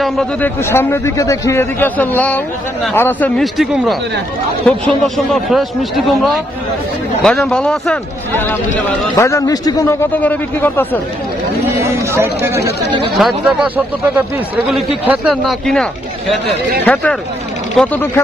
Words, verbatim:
আমরা যদি একটু সামনের দিকে দেখি, এদিকে আছে লাউ আর আছে মিষ্টি কুমড়া, খুব সুন্দর সুন্দর ফ্রেশ মিষ্টি কুমড়া। ভাইজান ভালো আছেন? ভাইজান মিষ্টি কুমড়া কত করে বিক্রি করতেছেন? ষাট টাকা সত্তর টাকা পিস। এগুলি কি খেতের না কিনা? খেতের। কতটুকু